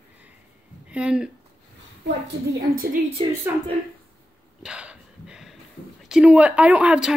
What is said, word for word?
And what, did the entity choose something? You know what? I don't have time.